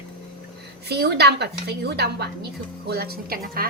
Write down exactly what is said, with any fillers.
ซีอิ๊วดำกับซีอิ๊วดำหวานนี่คือคนละชนิดกันนะคะ